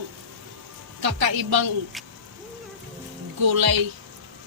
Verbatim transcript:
kakaibang gulay